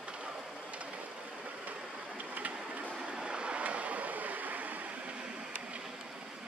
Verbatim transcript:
(no speech)